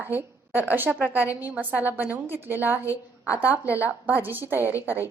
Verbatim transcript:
आहे. तर अशा प्रकारे मी मसाला बनवून घेतलेला आहे. आता आपल्याला भाजीची तयारी करायची